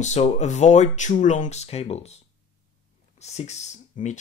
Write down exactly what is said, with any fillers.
So avoid too long cables. Six meters.